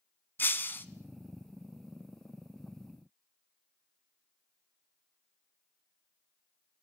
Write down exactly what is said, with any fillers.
(no speech)